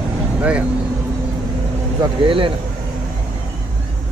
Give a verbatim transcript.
Đây ạ, giật ghế lên ạ.